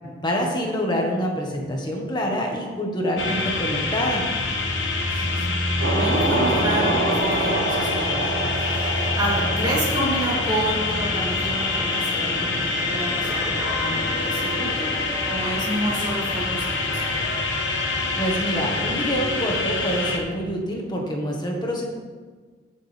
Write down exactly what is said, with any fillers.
para así lograr una presentación clara y culturalmente conectada. Allora, l'escono con es muy solo fotos. Pues mira, un video corto puede ser muy útil porque muestra el proceso